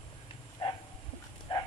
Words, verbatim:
(no speech)